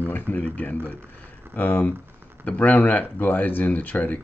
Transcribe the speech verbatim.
Anointment again, but um, the brown rat glides in to try to